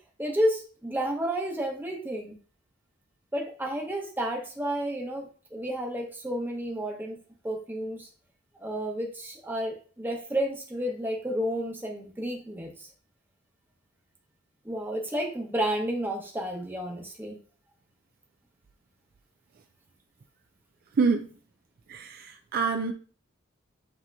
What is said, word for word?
They just glamorize everything. But I guess that's why, you know, we have like so many modern perfumes uh, which are referenced with like Rome's and Greek myths. Wow, it's like branding nostalgia, honestly. um